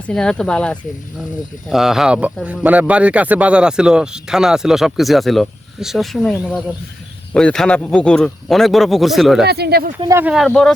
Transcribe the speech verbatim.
হ্যাঁ মানে বাড়ির কাছে বাজার আছিল, থানা আছিল, সবকিছু আছিল। ওই থানা পুকুর, অনেক বড় পুকুর ছিল এটা। বড়